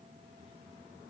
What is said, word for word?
(no speech)